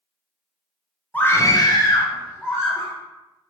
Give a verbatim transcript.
(no speech)